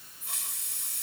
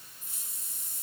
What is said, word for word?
(no speech)